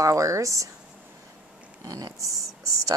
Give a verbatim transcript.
flowers, and it's stuck.